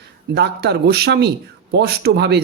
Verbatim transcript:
doctor Goswami স্পষ্টভাবে